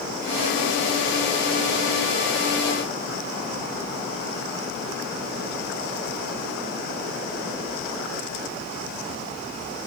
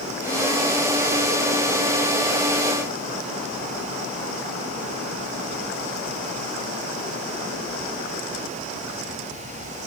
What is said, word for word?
(no speech)